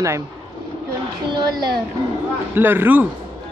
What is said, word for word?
Name? Don't you know LaRue? LaRue?